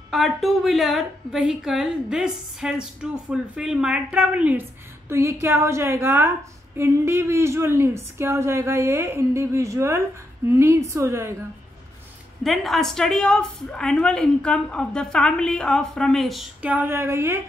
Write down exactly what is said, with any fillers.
a two-wheeler vehicle, this has to fulfill my travel needs. तो ये क्या हो जाएगा, इंडिविजुअल नीड्स, क्या हो जाएगा, ये इंडिविजुअल नीड्स हो जाएगा. Then a study of annual income of the family of Ramesh, क्या हो जाएगा, ये